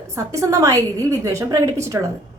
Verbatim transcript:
സത്യസന്ധമായ രീതിയിൽ വിദ്വേഷം പ്രകടിപ്പിച്ചിട്ടുള്ളത്.